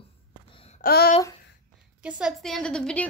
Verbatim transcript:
Uh, guess that's the end of the video.